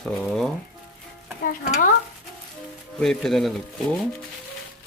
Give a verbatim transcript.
서 펴서 프라이 패단에 넣고